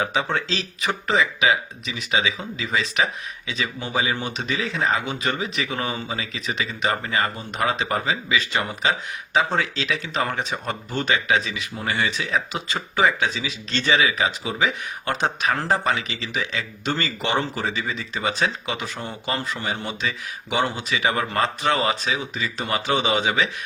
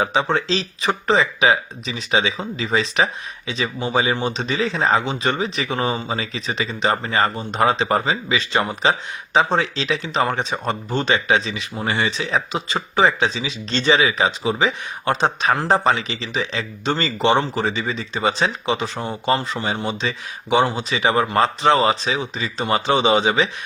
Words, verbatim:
তারপরে এই ছোট্ট একটা জিনিসটা দেখুন, ডিভাইসটা এই যে মোবাইলের মধ্যে দিলে এখানে আগুন জ্বলবে, যে কোনো মানে কিছুতে কিন্তু আপনি আগুন ধরাতে পারবেন, বেশ চমৎকার। তারপরে এটা কিন্তু আমার কাছে অদ্ভুত একটা জিনিস মনে হয়েছে, এত ছোট্ট একটা জিনিস গিজারের কাজ করবে, অর্থাৎ ঠান্ডা পানিকে কিন্তু একদমই গরম করে দিবে। দেখতে পাচ্ছেন কত সময় কম সময়ের মধ্যে গরম হচ্ছে, এটা আবার মাত্রাও আছে, অতিরিক্ত মাত্রাও দেওয়া যাবে।